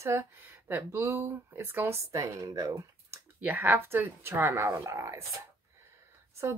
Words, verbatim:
That blue is gonna stain though. You have to try them out on the eyes. So